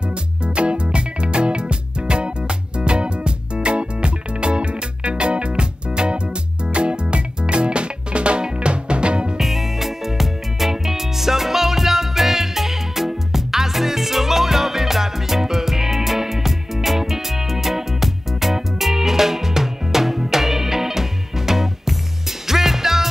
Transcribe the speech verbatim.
(no speech)